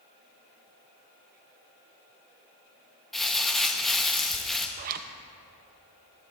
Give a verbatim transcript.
(no speech)